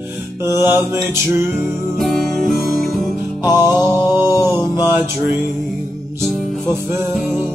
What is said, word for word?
Love me true, all my dreams fulfill.